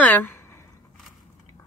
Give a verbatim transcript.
on.